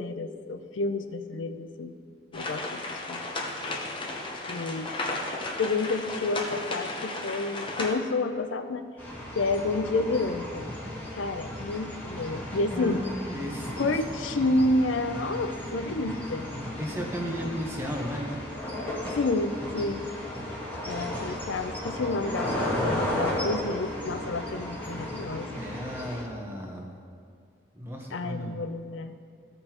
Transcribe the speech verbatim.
Ou filmes brasileiros, assim. Eu gosto disso. Teve um que eu assisti ano passado, que foi... Não foi o ano passado, né? Que é Bom Dia Verão. Cara, é muito bom. E assim, curtinha. Nossa, linda. Esse é o caminho inicial, né? Sim, sim. É, inicial. Esqueci o nome da aula. Nossa, ela foi muito maravilhosa. Nossa, ai, não vou lembrar.